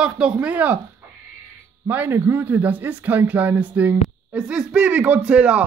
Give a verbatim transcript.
Macht noch mehr! Meine Güte, das ist kein kleines Ding. Es ist Baby Godzilla!